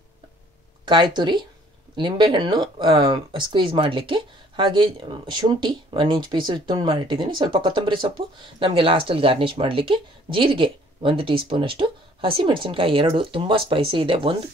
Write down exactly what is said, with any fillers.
ಕಾಯಿ ತುರಿ, ಲಿಂಬೆಹಣ್ಣು ಸ್ಕ್ವೀಸ್ ಮಾಡಲಿಕ್ಕೆ, ಹಾಗೆ ಶುಂಠಿ ಒಂದು ಇಂಚ್ ಪೀಸು ತುಂಡು ಮಾಡಿಟ್ಟಿದ್ದೀನಿ, ಸ್ವಲ್ಪ ಕೊತ್ತಂಬರಿ ಸೊಪ್ಪು ನಮಗೆ ಲಾಸ್ಟಲ್ಲಿ ಗಾರ್ನಿಷ್ ಮಾಡಲಿಕ್ಕೆ, ಜೀರಿಗೆ ಒಂದು ಟೀ ಸ್ಪೂನಷ್ಟು, ಹಸಿಮೆಣಸಿನ್ಕಾಯಿ ಎರಡು ತುಂಬ ಸ್ಪೈಸಿ ಇದೆ, ಒಂದು